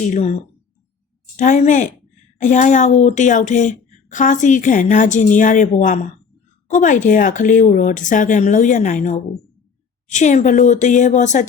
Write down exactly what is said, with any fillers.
စီလွန်းလို့ဒါပေမဲ့အရာရာကိုတယောက်တည်းခါးစည်းခံနာကျင်နေရတဲ့ဘဝမှာကိုပိုက်ထဲကကလေးကိုတော့တစားကံမလုပ်ရနိုင်တော့ဘူးရှင်ဘလို့တရေဘောဆက်